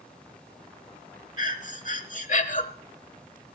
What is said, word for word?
(no speech)